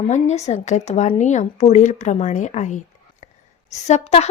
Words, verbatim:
सामान्य संकेतवार नियम पुढील प्रमाणे आहेत. सप्ताह